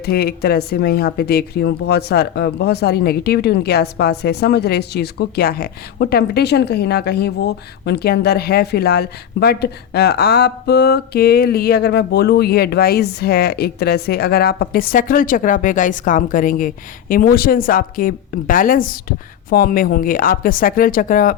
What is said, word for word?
थे। एक तरह से मैं यहाँ पे देख रही हूँ बहुत सार बहुत सारी नेगेटिविटी उनके आसपास है, समझ रहे इस चीज़ को क्या है। वो टेम्पटेशन कहीं ना कहीं वो उनके अंदर है फ़िलहाल। बट आप के लिए अगर मैं बोलूँ ये एडवाइस है एक तरह से, अगर आप अपने सैक्रल चक्रा पे गाइस काम करेंगे, इमोशंस आपके बैलेंस्ड फॉर्म में होंगे, आपके सैक्रल चक्रा